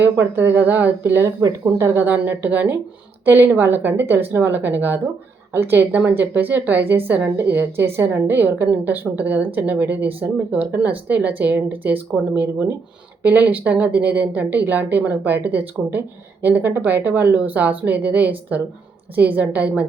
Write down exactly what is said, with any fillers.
ఉపయోగపడుతుంది కదా, పిల్లలకు పెట్టుకుంటారు కదా అన్నట్టు. కానీ తెలియని వాళ్ళకండి, తెలిసిన వాళ్ళకని కాదు, అలా చేద్దామని చెప్పేసి ట్రై చేశానండి చేశానండి ఎవరికైనా ఇంట్రెస్ట్ ఉంటుంది కదా చిన్న వీడియో తీస్తాను. మీకు ఎవరికైనా నచ్చితే ఇలా చేయండి, చేసుకోండి మీరు కొని. పిల్లలు ఇష్టంగా తినేది ఏంటంటే ఇలాంటివి మనకు బయట తెచ్చుకుంటే, ఎందుకంటే బయట వాళ్ళు సాసులు ఏదేదో వేస్తారు, సీజన్ అంటే అది